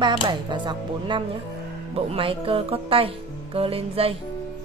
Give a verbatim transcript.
ba mươi bảy và dọc bốn mươi lăm nhé. Bộ máy cơ cốt tay, cơ lên dây.